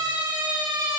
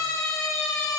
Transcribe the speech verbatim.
(no speech)